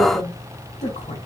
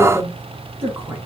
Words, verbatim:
the coin.